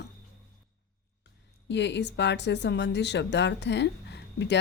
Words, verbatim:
ये इस पाठ से संबंधित शब्दार्थ हैं।